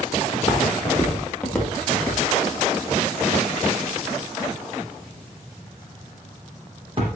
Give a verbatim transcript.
(no speech)